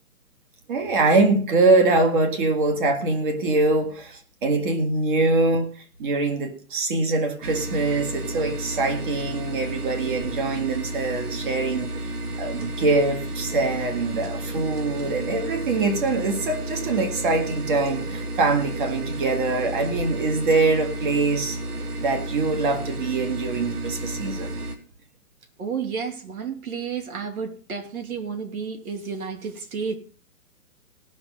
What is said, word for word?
Hey, I'm good. How about you? What's happening with you? Anything new during the season of Christmas? It's so exciting. Everybody enjoying themselves, sharing um, gifts and uh, food and everything. It's, a, it's a, just an exciting time. Family coming together. I mean, is there a place that you would love to be in during the Christmas season? Oh, yes, one place I would definitely want to be is United States.